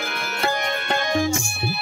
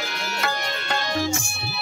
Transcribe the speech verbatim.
(no speech)